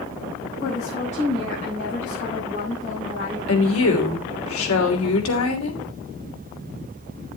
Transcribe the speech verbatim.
For this fourteen year, I never discovered one thing that I... And you, shall you die in it?